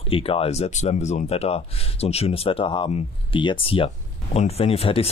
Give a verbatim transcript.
egal, selbst wenn wir so ein Wetter, so ein schönes Wetter haben wie jetzt hier. Und wenn ihr fertig